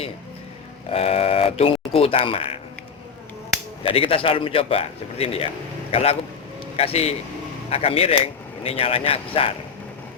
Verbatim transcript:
uh, tungku utama. Jadi kita selalu mencoba seperti ini ya. Kalau aku kasih agak miring, ini nyalanya besar.